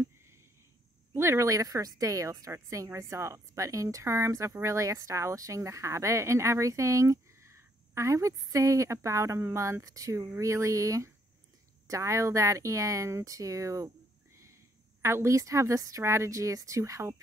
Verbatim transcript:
literally the first day you'll start seeing results. But in terms of really establishing the habit and everything, I would say about a month to really dial that in, to at least have the strategies to help